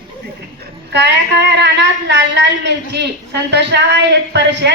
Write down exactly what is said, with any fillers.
काळ्या काळ्या रानात लाल लाल मिरची, संतोषराव आहेत परश्या